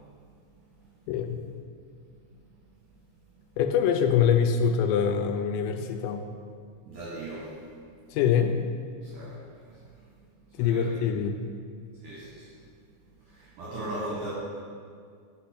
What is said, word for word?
Sì. E tu invece come l'hai vissuta la- l'università? Da Dio. Sì? Sì, sì. Ti Sì, divertivi? sì, sì, sì. Ma te lo racconterò